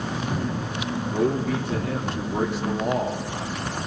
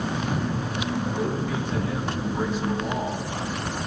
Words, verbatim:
Woe be to him who breaks the law